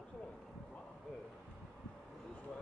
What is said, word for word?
네.